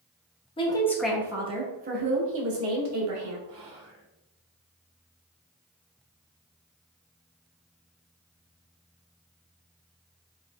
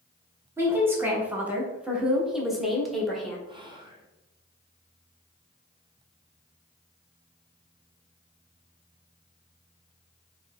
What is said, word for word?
Lincoln's grandfather, for whom he was named Abraham.